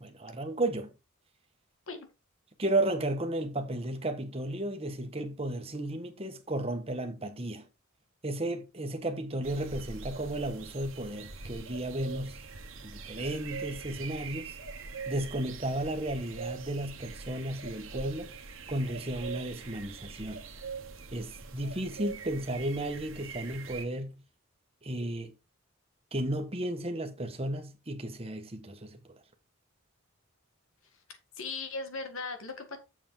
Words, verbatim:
Bueno, arranco yo. Bueno, Quiero arrancar con el papel del Capitolio y decir que el poder sin límites corrompe la empatía. Ese, ese Capitolio representa como el abuso de poder que hoy día vemos en diferentes escenarios, desconectaba la realidad de las personas y del pueblo, conduce a una deshumanización. Es difícil pensar en alguien que está en el poder, eh, que no piense en las personas y que sea exitoso ese poder. sí, es verdad. Lo que pasa